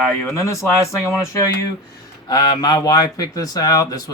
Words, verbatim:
value. And then this last thing I want to show you, uh, my wife picked this out. This was